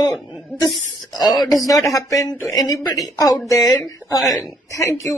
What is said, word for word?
This uh, does not happen to anybody out there, and thank you.